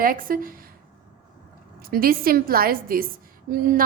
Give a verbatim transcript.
x. This implies this. Now